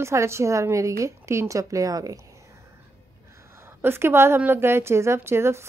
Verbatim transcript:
साढ़े छः हज़ार मेरी ये तीन चप्पलें आ गई। उसके बाद हम लोग गए चेज़अप। चेज़अप